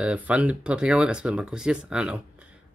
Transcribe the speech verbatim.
uh, fun playing around with. I spent my courses. I don't know.